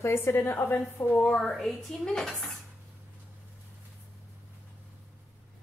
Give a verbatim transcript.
Place it in the oven for eighteen minutes.